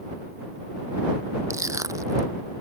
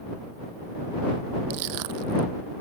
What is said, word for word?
(no speech)